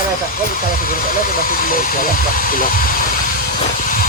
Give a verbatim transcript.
Kaya sa, wala ka siguro sa lahat, basta mo.